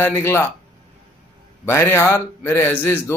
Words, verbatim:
निकला। बहरहाल मेरे अजीज